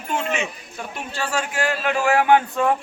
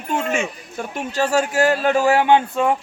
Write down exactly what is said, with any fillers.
तोडली तर तुमच्यासारखे लढवया माणसं